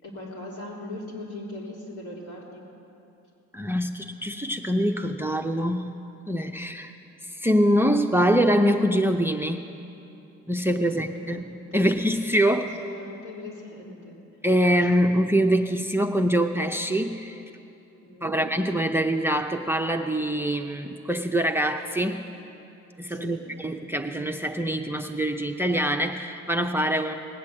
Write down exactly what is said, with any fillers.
E qualcosa? L'ultimo film che hai visto te lo ricordi? Ah, sto, ci sto cercando di ricordarlo. Vabbè, se non sbaglio era il mio cugino Vinny. Non sei presente? È vecchissimo. Presente, presente. È un film vecchissimo con Joe Pesci. Fa veramente buone da risate. Parla di mm, questi due ragazzi statunitensi che abitano negli Stati Uniti ma sono di origini italiane. Vanno a fare un